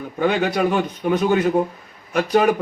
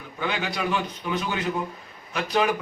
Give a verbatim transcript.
પ્રવેગ અચળ નો તમે શું કરી શકો? અચળ